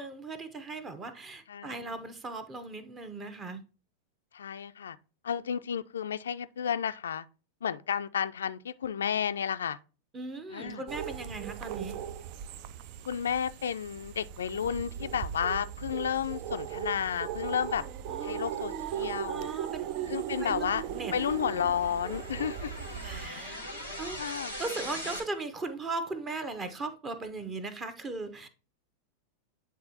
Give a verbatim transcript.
หนึ่ง เพื่อที่จะให้แบบว่าค่ใจะ เรามันซอฟต์ลงนิดหนึ่งนะคะ ใช่ค่ะ เอาจริง ๆ คือไม่ใช่แค่เพื่อนนะคะ เหมือนกันตามทันที่คุณแม่เนี่ยแหละค่ะ อืม อา คุณแม่เป็นยังไงคะตอนนี้? คุณแม่เป็นเด็กวัยรุ่นที่แบบว่าเพิ่งเริ่มสนทนา เพิ่งเริ่มแบบอ๋อ ใช้โลก social อ๋อ เป็น เพิ่งเป็นวัยรุ่นแบบว่าเน็ต วัยรุ่นหัวร้อน อ้าว ค่ะ รู้สึกว่า ก็ ก็จะมีคุณพ่อคุณแม่หลาย ๆ ครอบครัวเป็นอย่างงี้นะคะ คือ